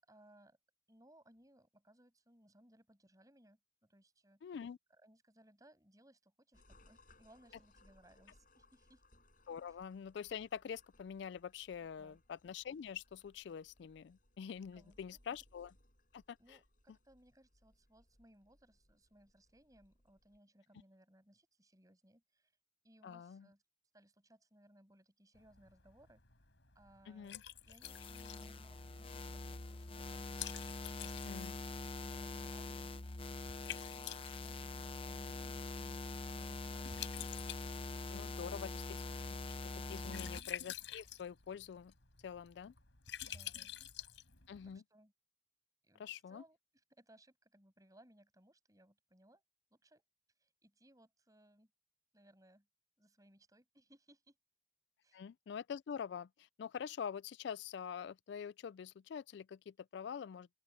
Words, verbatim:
А, но они, оказывается, на самом деле поддержали меня. Ну, то есть, э, М. они сказали: "Да, делай, что хочешь, как бы. Главное, Это чтобы тебе нравилось". здорово. Ну, то есть они так резко поменяли Да. вообще отношения, что случилось с ними? Или А, ты не знаешь, спрашивала? ну, как-то, мне кажется, вот с вот с моим возрастом, с моим взрослением, вот они начали ко мне, наверное, относиться серьезнее, и у нас, А. э, стали случаться, наверное, более такие серьезные разговоры. А, Мгм. и они как-то поменяли позицию в том, что вот они поддерживают меня в том, М. что я занимаюсь. И сейчас вот они делают так же. Ну, здорово, действительно, что такие изменения произошли в твою пользу в целом, да? Да-да. Так Мгм. что, э, в Хорошо. целом эта ошибка как бы привела меня к тому, что я вот поняла: лучше идти вот, э, наверное, за своей мечтой. Мгм. Ну, это здорово. Ну, хорошо, а вот сейчас, а, в твоей учебе случаются ли какие-то провалы, может